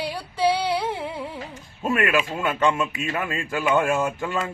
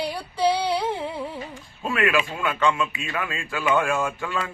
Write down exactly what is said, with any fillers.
ਉੱਤੇ ਉਹ ਮੇਰਾ ਸੋਹਣਾ ਕੰਮ ਪੀਰਾਂ ਨੇ ਚਲਾਇਆ ਚੱਲਾਂ